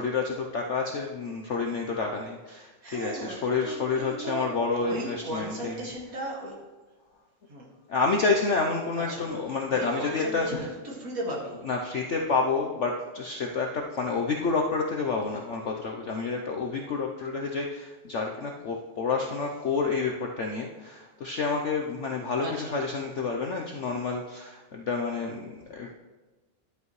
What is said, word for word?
শরীর আছে তো টাকা আছে, শরীর নেই তো টাকা নেই, ঠিক আছে। শরীর শরীর হচ্ছে আমার বড় ইনভেস্টমেন্ট। আমি চাইছি না এমন কোনো একটা, মানে দেখ আমি যদি একটা না ফ্রিতে পাবো, বাট সে তো একটা মানে অভিজ্ঞ ডক্টরের থেকে পাবো না, আমার কথাটা বলছি। আমি যদি একটা অভিজ্ঞ ডক্টরের কাছে যাই যার কিনা পড়াশোনার কোর এই ব্যাপারটা নিয়ে, তো সে আমাকে মানে ভালো কিছু সাজেশন দিতে পারবে না, একটু নর্মাল একটা মানে